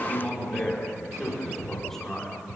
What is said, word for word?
Meanwhile, the bear, killed as the book described,